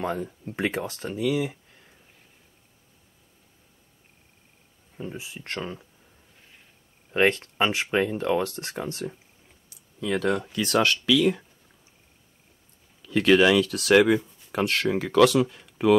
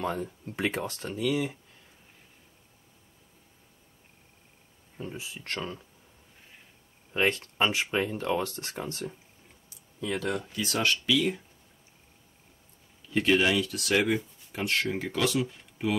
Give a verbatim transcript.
Mal ein Blick aus der Nähe. Und das sieht schon recht ansprechend aus, das Ganze. Hier der Guisage B. Hier geht eigentlich dasselbe, ganz schön gegossen.